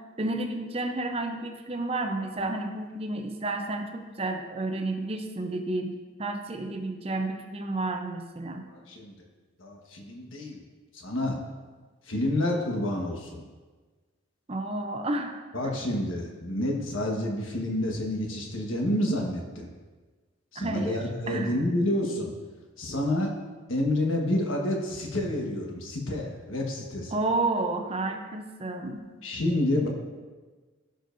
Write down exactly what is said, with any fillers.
önerebileceğin herhangi bir film var mı? Mesela hani bu filmi izlersen çok güzel öğrenebilirsin dediğin, tavsiye edebileceğin bir film var mı mesela? Bak şimdi daha film değil. Sana filmler kurban olsun. Oo. Bak şimdi net sadece bir filmde seni geçiştireceğimi mi zannettin? Sana Hayır. değer verdiğimi biliyorsun. Sana emrine bir adet site veriyorum. Site, web sitesi. Oo, harikasın. Şimdi